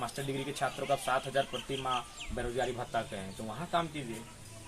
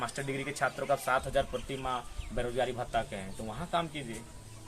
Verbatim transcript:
Master degree के छात्रों का सात हजार प्रति माह बेरोजगारी भत्ता के हैं, तो वहाँ काम कीजिए।